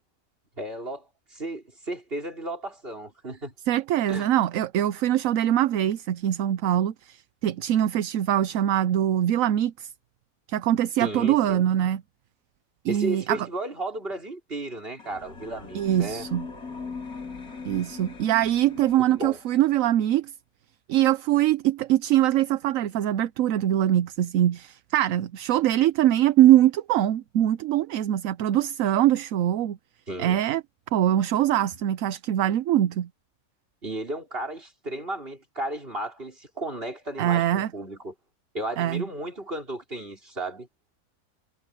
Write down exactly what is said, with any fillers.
É lo- ce- certeza de lotação. Certeza. Não, eu, eu fui no show dele uma vez, aqui em São Paulo. Te- Tinha um festival chamado Vila Mix, que acontecia Sim, todo sim. ano, né? Esse, E esse ago- festival ele roda o Brasil inteiro, né, cara? O Vila Mix é isso, isso. E aí teve um muito ano que eu bom. fui no Vila Mix e eu fui e, t- e tinha o Wesley Safadão, ele fazia a abertura do Vila Mix, assim. Cara, o show dele também é muito bom, muito bom mesmo, assim. A produção do show Sim. é, pô, é um showzaço também, que eu acho que vale muito. E ele é um cara extremamente carismático, ele se conecta demais com o É, público. Eu admiro é. muito o cantor que tem isso, sabe?